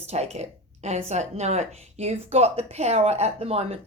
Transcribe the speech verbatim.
take it. And it's like, no, you've got the power at the moment